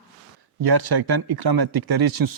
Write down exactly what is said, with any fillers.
Gerçekten ikram ettikleri için